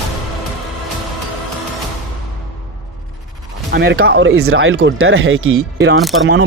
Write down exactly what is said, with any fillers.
America और Israel को डर है कि ईरान परमाणु